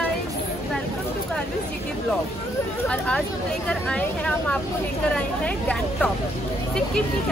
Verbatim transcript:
Welcome to Kalus जी के blog. और आज हम लेकर आए हैं हम आपको लेकर आए हैं गैंगटॉक सिक्किम की